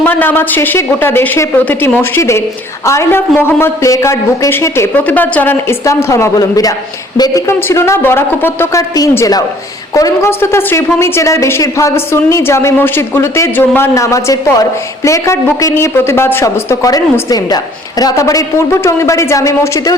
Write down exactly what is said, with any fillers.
জুম্মার নামাজ শেষে গোটা দেশের প্রতিটি মসজিদে I love Mohammad play card বুকে সেটে প্রতিবাদ জানান ইসলাম ধর্মাবলম্বীরা। ব্যতিক্রম ছিল না বরাক উপত্যকার তিন জেলাও। করিমগঞ্জ তথা শ্রীভূমি জেলার বেশিরভাগ সুন্নি জামে মসজিদগুলোতে জুম্মার নামাজের পর প্লে কার্ড বুকে নিয়ে প্রতিবাদ সাব্যস্ত করেন মুসলিমরা। রাতাবাড়ির পূর্ব টঙ্গিবাড়ি জামে মসজিদেও